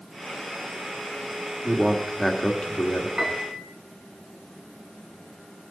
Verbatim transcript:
We walked back up to the river.